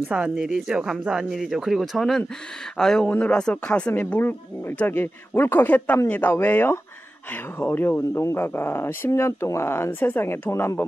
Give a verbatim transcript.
감사한 일이죠. 감사한 일이죠. 그리고 저는 아유 오늘 와서 가슴이 물 저기 울컥했답니다. 왜요? 아유 어려운 농가가 십 년 동안 세상에 돈 한 번